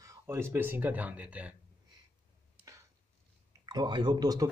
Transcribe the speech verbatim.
और स्पेसिंग का ध्यान देते हैं। तो आई होप दोस्तों